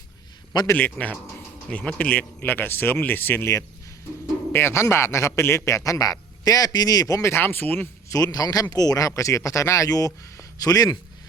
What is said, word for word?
มันเป็นเหล็กนะครับนี่มันเป็นเหล็กแล้วก็เสริมเหล็กเซียนเหล็กแปดพันบาทนะครับเป็นเหล็กแปดพันบาทแต่ปีนี้ผมไปถามศูนย์ศูนย์ของแทมโก้นะครับเกษตรพัฒนาอยู่สุรินทร์